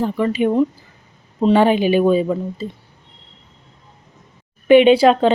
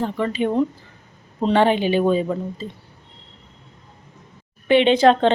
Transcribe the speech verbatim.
झाकण ठेवून पुन्हा राहिलेले गोळे बनवते. पेढेच्या आकाराचे